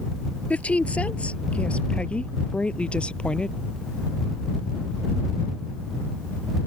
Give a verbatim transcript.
Fifteen cents? Gasped Peggy, greatly disappointed.